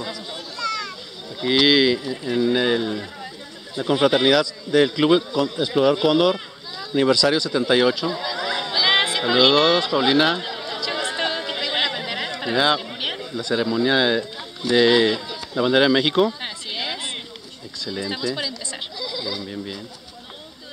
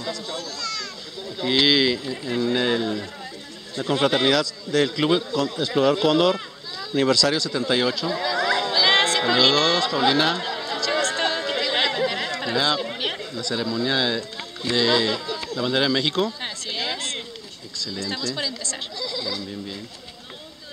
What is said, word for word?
Aquí en el, la confraternidad del Club Explorador Cóndor, aniversario setenta y ocho. Hola, soy Saludos, Paulina. Paulina. Mucho gusto, que traigo la bandera para la ceremonia. La ceremonia de, de la bandera de México. Así es. Excelente. Estamos por empezar. Bien, bien, bien.